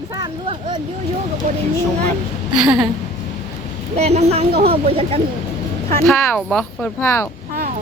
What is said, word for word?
ข้ามล่วงเอิญยู่ๆกับโบดีมีไงแต่น้ำมันก็เฮาบ่จะกันพันข้าวบ่เปิดข้าว